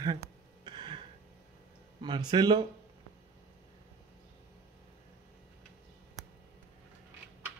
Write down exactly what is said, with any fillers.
Marcelo.